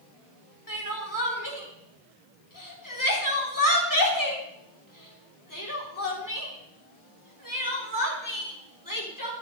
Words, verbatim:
They don't love me. They don't love me. They don't love me. They don't love me. They don't.